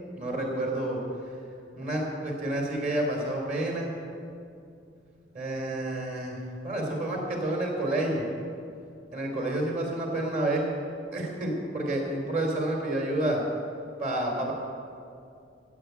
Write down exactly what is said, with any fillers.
no recuerdo una cuestión así que haya pasado pena. Eh, bueno, eso fue más que todo en el colegio. En el colegio sí pasé una pena una vez, porque un profesor me pidió ayuda para pa,